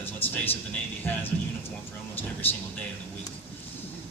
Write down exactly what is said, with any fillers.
Let's face it, the Navy has a uniform for almost every single day of the week.